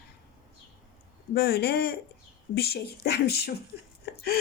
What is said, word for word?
Böyle bir şey dermişim.